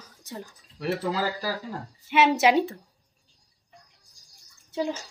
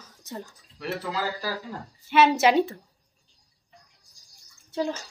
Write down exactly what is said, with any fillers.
চলো। তোমার একটা আছে না? হ্যাঁ আমি জানি তো, চলো।